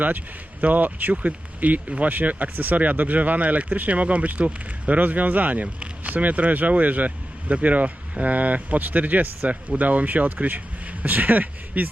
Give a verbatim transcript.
to ciuchy i właśnie akcesoria dogrzewane elektrycznie mogą być tu rozwiązaniem. W sumie trochę żałuję, że dopiero e, po czterdziestce udało mi się odkryć, że